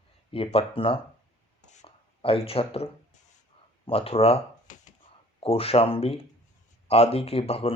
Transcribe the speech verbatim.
ये पटना, अहिछत्र, मथुरा, कौशाम्बी आदि के भवन